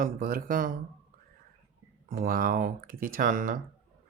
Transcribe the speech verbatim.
अकबर का? वॉव! किती छान ना?